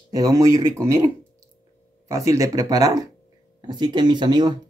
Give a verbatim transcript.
Quedó muy rico, miren. Fácil de preparar. Así que mis amigos,